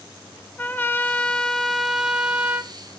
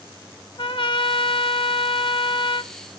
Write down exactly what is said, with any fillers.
(no speech)